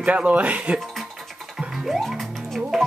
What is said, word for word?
Get out of the way.